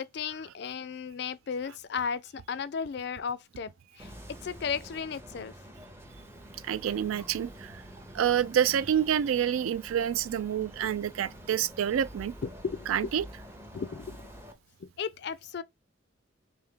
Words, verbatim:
Setting in Naples adds another layer of depth. It's a character in itself. I can imagine. Uh, the setting can really influence the mood and the character's development, can't it? It abso-